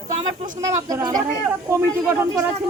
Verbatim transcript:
তো আমার প্রশ্ন ম্যাম আপনাদের কমিটি গঠন করা ছিল